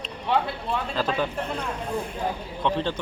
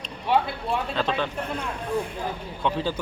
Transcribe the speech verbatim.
এতটা কফিটা তো